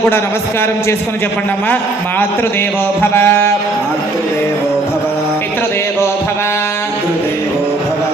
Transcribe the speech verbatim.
కూడా నమస్కారం చేసుకుని చెప్పండి అమ్మా. మాతృదేవో భవ, మాతృదేవో భవ, పితృదేవో భవ,